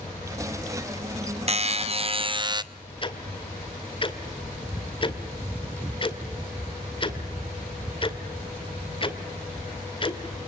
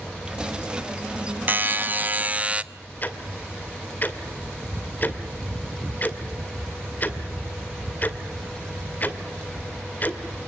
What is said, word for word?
(no speech)